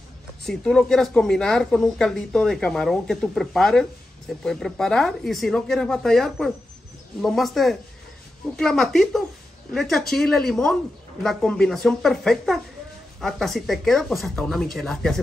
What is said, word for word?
Si tú lo quieres combinar con un caldito de camarón que tú prepares, se puede preparar. Y si no quieres batallar, pues nomás te... un clamatito, le echas chile, limón, la combinación perfecta. Hasta si te queda, pues hasta una michelada te hace